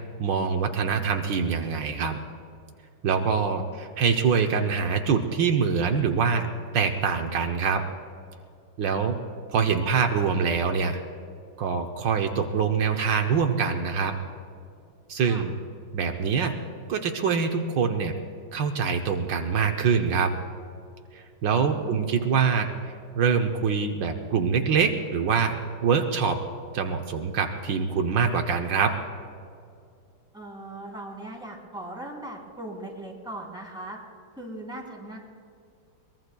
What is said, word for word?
มองวัฒนธรรมทีมยังไงครับแล้วก็ให้ช่วยกันหาจุดที่เหมือนหรือว่าแตกต่างกันครับแล้วพอเห็นภาพรวมแล้วเนี่ยก็ค่อยตกลงแนวทางร่วมกันนะครับซึ่งค่ะแบบเนี้ยก็จะช่วยให้ทุกคนเนี่ยเข้าใจตรงกันมากขึ้นครับแล้วคุณคิดว่าเริ่มคุยแบบกลุ่มเล็กๆหรือว่าเวิร์กช็อปจะเหมาะสมกับทีมคุณมากกว่ากันครับ เอ่อเราเนี่ยอยากขอเริ่มแบบกลุ่มเล็กๆก่อนนะคะคือน่าจะง่าย